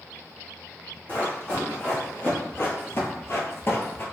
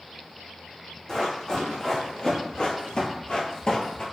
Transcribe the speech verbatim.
(no speech)